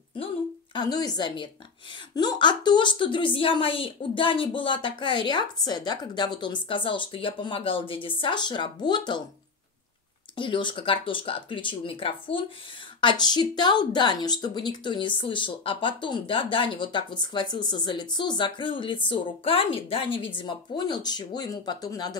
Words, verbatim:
Ну-ну, оно и заметно. Ну, а то, что, друзья мои, у Дани была такая реакция, да, когда вот он сказал, что я помогал дяде Саше, работал, и Лешка Картошка отключил микрофон, отчитал Даню, чтобы никто не слышал, а потом, да, Даня вот так вот схватился за лицо, закрыл лицо руками, Даня, видимо, понял, чего ему потом надо